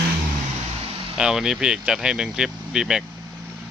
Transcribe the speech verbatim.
อ่าวันนี้พี่เอกจัดให้หนึ่งคลิป ดี แม็ก